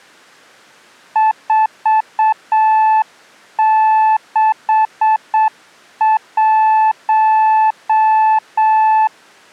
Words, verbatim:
(no speech)